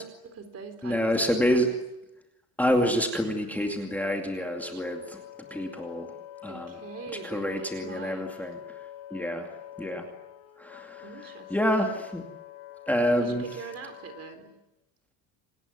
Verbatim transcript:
Because those no, so basically, I was just communicating the ideas with the people, um, okay. decorating and everything. Yeah, yeah. Yeah. Um, Did you pick your own outfit then?